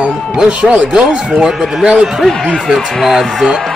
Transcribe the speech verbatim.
West Charlotte goes for it, but the Mallard Creek defense rises up.